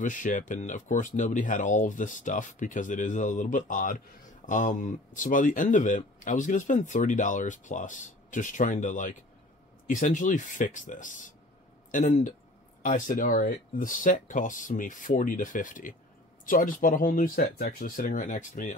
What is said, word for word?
a ship, and of course nobody had all of this stuff because it is a little bit odd. Um, so by the end of it, I was going to spend thirty dollars plus just trying to, like, essentially fix this. And then I said, all right, the set costs me forty to fifty. So I just bought a whole new set. It's actually sitting right next to me.